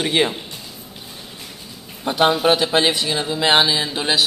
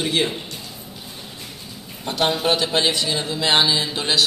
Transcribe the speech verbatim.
Turchia. Πατάμε πρώτα επαλήθευση για να δούμε αν είναι εντολές